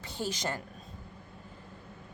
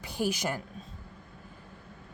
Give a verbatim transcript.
patient.